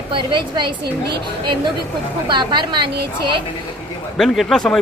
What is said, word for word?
પરવેજભાઈ સિંધી એમનો બી ખૂબ ખૂબ આભાર માનીએ છીએ. બેન, કેટલા સમય